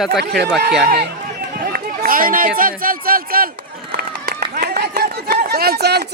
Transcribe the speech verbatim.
त्याचा खेळ बाकी आहे. चल चल चल चल चल चल चल